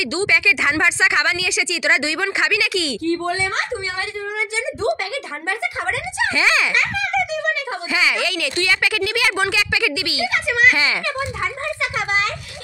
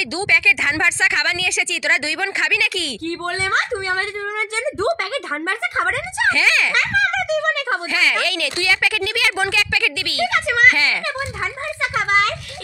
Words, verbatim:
দু প্যাকেট ধান ভারসা খাবার নিয়ে এসেছি, তোরা দুই বোন খাবি নাকি? কি বললে মা, তুমি আমাদের দুই বোনের জন্য দু প্যাকেট ধান ভারসা খাবার এনেছো? হ্যাঁ আমরা দুই বোনে খাবো। হ্যাঁ এই নে, তুই এক প্যাকেট নিবি আর বোনকে এক প্যাকেট দিবি। ঠিক আছে মা, হ্যাঁ বোন ধান ভারসা খাবার।